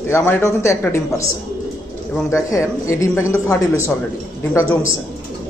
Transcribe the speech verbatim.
আমার এটাও কিন্তু একটা ডিম পারছে এবং দেখেন এই ডিমটা কিন্তু ফাটিল হয়েছে অলরেডি, ডিমটা জমছে।